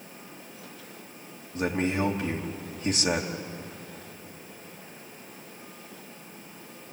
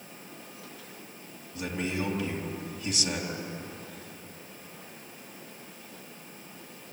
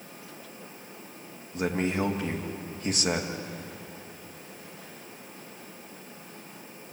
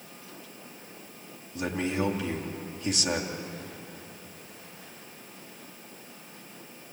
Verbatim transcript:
"Let me help you," he said.